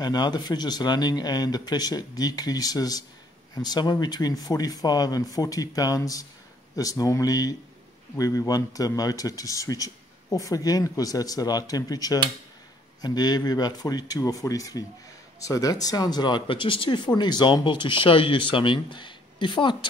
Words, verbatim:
and now the fridge is running and the pressure decreases, and somewhere between forty-five and forty pounds is normally where we want the motor to switch off again, because that's the right temperature, and there we're about forty-two or forty-three. So that sounds right. But just to, for an example, to show you something, if I